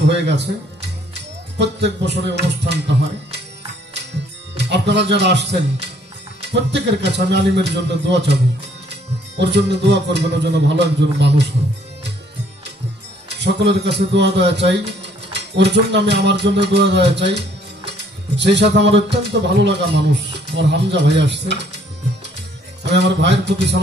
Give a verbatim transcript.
হয়ে গেছে, প্রত্যেক বছরে অনুষ্ঠানটা হয়। আপনারা যারা আসছেন প্রত্যেকের কাছে আমি আলিমের জন্য দোয়া চাবো, ওর জন্য দোয়া করবেন, ওর জন্য ভালো একজন মানুষ হয়। সকলের কাছে দোয়া দয়া চাই, ওর জন্য আমি আমার জন্য দোয়া দয়া চাই। সেই সাথে আমার অত্যন্ত ভালো লাগা মানুষ আমার হামজা ভাই আসছে, আমি আমার ভাইয়ের প্রতি